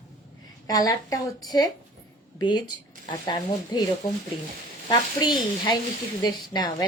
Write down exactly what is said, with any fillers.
কালারটা হচ্ছে বেজ আর তার মধ্যে এরকম প্রিন্ট। পাপড়ি, হাই মিষ্টি সুদেষ্ণা।